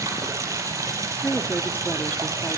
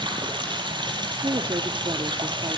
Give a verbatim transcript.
Hey, so I just got into five